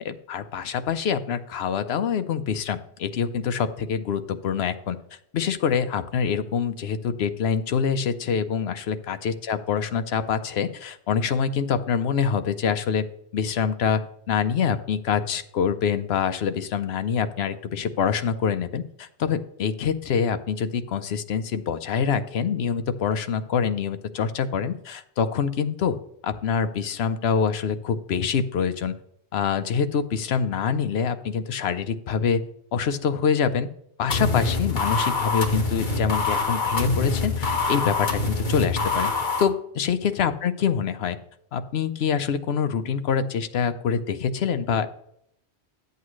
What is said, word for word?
এ আর পাশাপাশি আপনার খাওয়া-দাওয়া এবং বিশ্রাম এটিও কিন্তু সবথেকে গুরুত্বপূর্ণ এখন। বিশেষ করে আপনার এরকম যেহেতু ডেডলাইন চলে এসেছে এবং আসলে কাজের চাপ, পড়াশোনার চাপ আছে, অনেক সময় কিন্তু আপনার মনে হবে যে আসলে বিশ্রামটা না নিয়ে আপনি কাজ করবেন বা আসলে বিশ্রাম না নিয়ে আপনি আরেকটু বেশি পড়াশোনা করে নেবেন। তবে এই ক্ষেত্রে আপনি যদি consistency বজায় রাখেন, নিয়মিত পড়াশোনা করেন, নিয়মিত চর্চা করেন, তখন কিন্তু আপনার বিশ্রামটাও আসলে খুব বেশি প্রয়োজন। আ যেহেতু বিশ্রাম না নিলে আপনি কিন্তু শারীরিকভাবে অসুস্থ হয়ে যাবেন। পাশাপাশি মানসিকভাবেও কিন্তু যেমনটি এখন ভেঙে পড়েছেন, এই ব্যাপারটা কিন্তু চলে আসতে পারে। তো সেই ক্ষেত্রে আপনার কি মনে হয়? আপনি কি আসলে কোনো রুটিন করার চেষ্টা করে দেখেছিলেন বা